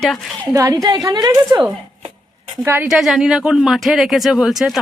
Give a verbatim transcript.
গাড়িটা এখানে রেখেছো? গাড়িটা জানি না কোন মাঠে রেখেছে বলছে।